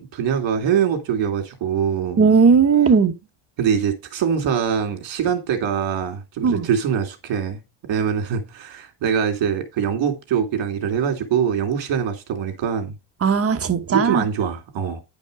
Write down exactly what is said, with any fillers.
분야가 해외 영업 쪽이어가지고 음, 근데 이제 특성상 시간대가 좀 이제 음, 들쑥날쑥해. 왜냐면은 내가 이제 그 영국 쪽이랑 일을 해가지고 영국 시간에 맞추다 보니까 아, 그게 좀 진짜? 안 좋아. 어.